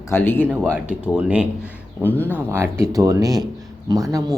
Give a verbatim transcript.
కలిగిన వాటితోనే ఉన్న వాటితోనే మనము